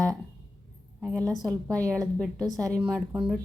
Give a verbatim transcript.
ಹಾಗೆಲ್ಲ ಸ್ವಲ್ಪ ಎಳೆದ್ಬಿಟ್ಟು ಸರಿ ಮಾಡಿಕೊಂಡು